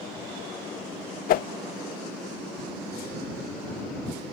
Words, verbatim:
(no speech)